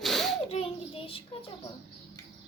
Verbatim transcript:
rengi değişik acaba?